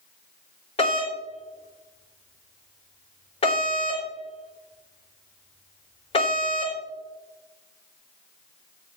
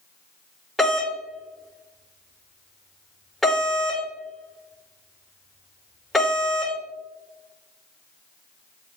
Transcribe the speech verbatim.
(no speech)